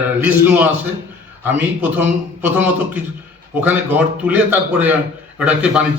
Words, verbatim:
List নেওয়া আছে। আমি প্রথম প্রথমত ওখানে গড় তুলে তারপরে ওটাকে বাণিজ্য